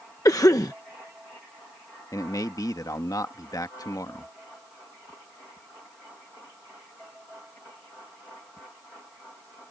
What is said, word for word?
And it may be that I'll not be back tomorrow.